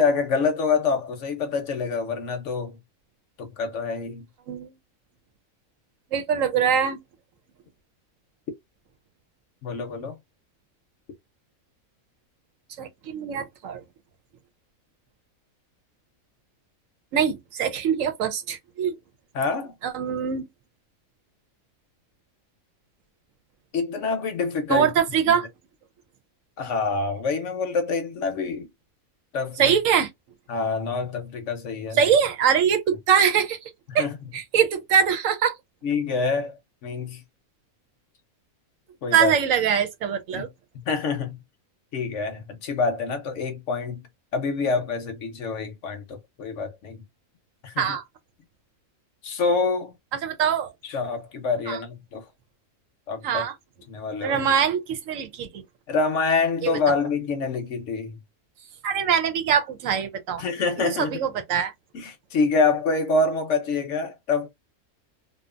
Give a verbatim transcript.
अगर गलत होगा तो आपको सही पता चलेगा, वरना तो तुक्का तो है ही। मेरे को लग रहा है बोलो बोलो। सेकंड या थर्ड। नहीं, सेकंड या फर्स्ट। हाँ, um, इतना भी डिफिकल्ट नॉर्थ अफ्रीका। हाँ वही मैं बोल रहा था, इतना भी टफ नहीं। सही है। हाँ नॉर्थ अफ्रीका सही है। सही है। अरे ये तुक्का है। ये तुक्का था। ठीक है, मींस कोई तुक्का बात सही लगा है इसका मतलब। ठीक है, अच्छी बात है ना। तो एक पॉइंट, अभी भी आप वैसे पीछे हो एक पॉइंट, तो कोई बात नहीं। हाँ। सो अच्छा बताओ। अच्छा आपकी बारी है हाँ। ना, तो आप हाँ। पूछने वाले हो। रामायण किसने लिखी थी? रामायण तो वाल्मीकि ने लिखी थी। अरे मैंने भी क्या पूछा है, बताओ। तो सभी को पता है। ठीक है, आपको एक और मौका चाहिए क्या? तब